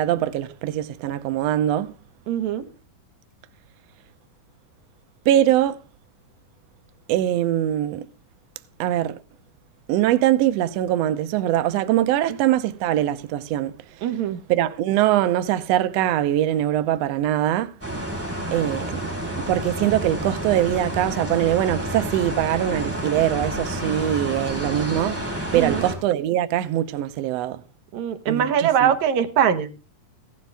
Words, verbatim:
porque los precios se están acomodando. Uh-huh. Pero, eh, a ver, no hay tanta inflación como antes, eso es verdad. O sea, como que ahora está más estable la situación. Uh-huh. Pero no, no se acerca a vivir en Europa para nada. Eh, porque siento que el costo de vida acá, o sea, ponele, bueno, quizás sí, pagar un alquiler o eso sí es lo mismo, pero uh-huh. el costo de vida acá es mucho más elevado. Mm, es más muchísimo. Elevado que en España.